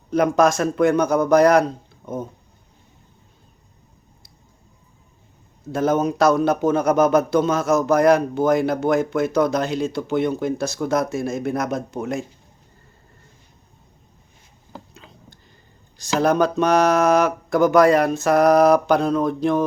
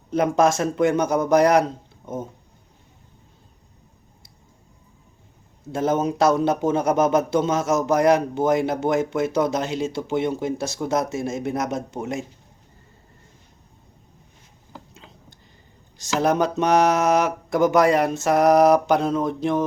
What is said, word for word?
lampasan po yan mga kababayan. Oh. Dalawang taon na po nakababad to mga kababayan. Buhay na buhay po ito dahil ito po yung kwintas ko dati na ibinabad po ulit. Salamat mga kababayan sa panonood nyo